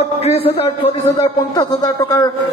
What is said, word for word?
ত্ৰিশ হাজাৰ চল্লিশ হাজাৰ পঞ্চাশ হাজাৰ টকাৰ